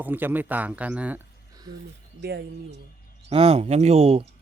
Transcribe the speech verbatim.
คงจะไม่ต่างกันนะฮะเบียร์ยังอยู่อ้าวยังอยู่